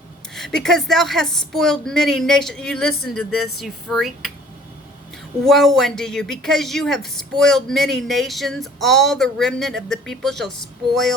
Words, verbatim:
because thou hast spoiled many nations. You listen to this, you freak. Woe unto you, because you have spoiled many nations, all the remnant of the people shall spoil